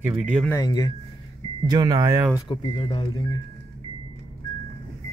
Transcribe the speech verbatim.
कि वीडियो बनाएंगे, जो ना आया उसको पिज़्ज़ा डाल देंगे।